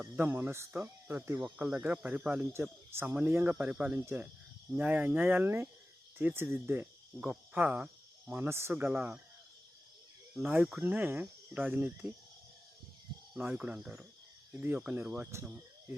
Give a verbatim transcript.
పెద్ద మనసుతో ప్రతి ఒక్కరి దగ్గర పరిపాలించే, సమనీయంగా పరిపాలించే, న్యాయ అన్యాయాల్ని తీర్చిదిద్దే గొప్ప మనస్సు గల నాయకుడినే రాజనీతి నాయకుడు అంటారు. ఇది ఒక నిర్వచనం.